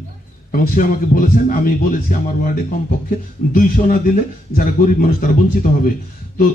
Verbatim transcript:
এবং সে আমাকে বলেছেন, আমি বলেছি আমার ওয়ার্ডে কমপক্ষে দুইশো না দিলে যারা গরিব মানুষ তারা বঞ্চিত হবে।